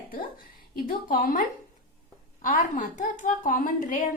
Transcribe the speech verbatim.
ಇದು common arm ಆತು ಅಥವಾ ಕಾಮನ್ ರೇ